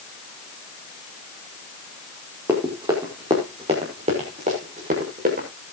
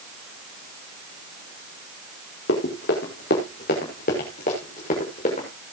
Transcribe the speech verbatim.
(no speech)